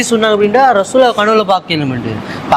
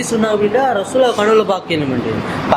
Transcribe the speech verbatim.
சொன்னாங்க அப்படின்னா ரசூலா கனவுல பாக்கணும்னு